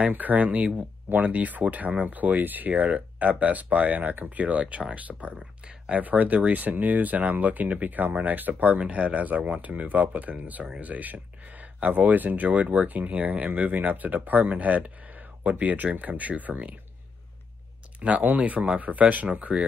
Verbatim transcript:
I'm currently one of the full-time employees here at Best Buy in our computer electronics department. I've heard the recent news and I'm looking to become our next department head as I want to move up within this organization. I've always enjoyed working here and moving up to department head would be a dream come true for me. Not only for my professional career,